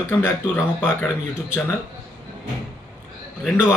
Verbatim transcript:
Welcome back to Ramappa academy YouTube channel. రెండవ